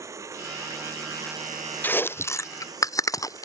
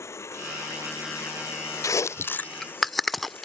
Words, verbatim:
(no speech)